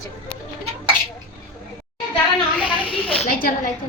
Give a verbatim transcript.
light জ্বালা light